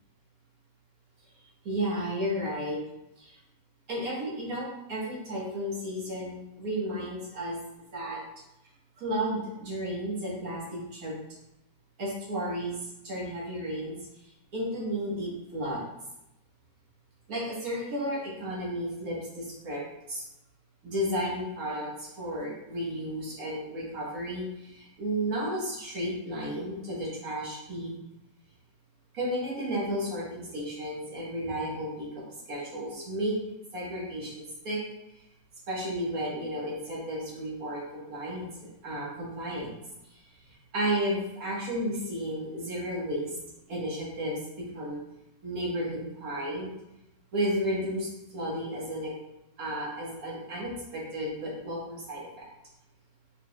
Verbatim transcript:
Yeah, you're right. And every, you know, every typhoon season reminds us that clogged drains and plastic choked estuaries turn heavy rains into knee-deep floods. Like a circular economy flips the scripts, designing products for reuse and recovery, not a straight line to the trash heap. Community level sorting stations and reliable pickup schedules make segregation stick, especially when you know incentives reward compliance. Uh, compliance. I've actually seen zero waste initiatives become neighborhood pride, with reduced flooding as an uh, as an unexpected but welcome side effect.